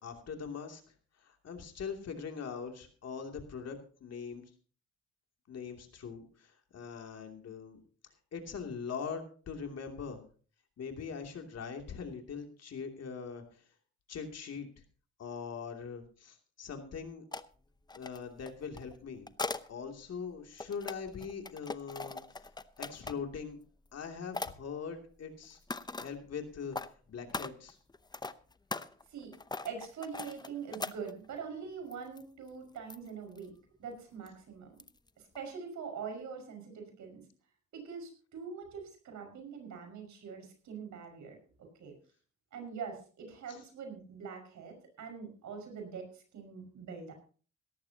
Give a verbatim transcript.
After the mask, I'm still figuring out all the product names names through, and um, it's a lot to remember. Maybe I should write a little cheat, uh, cheat sheet or something uh, that will help me. Also, should I be uh, exploding? I have heard it's help with uh, blackheads. See, exfoliating is good, but only one, two times in a week. That's maximum. Especially for oily or sensitive skins. Because too much of scrubbing can damage your skin barrier. Okay. And yes, it helps with blackheads and also the dead skin buildup.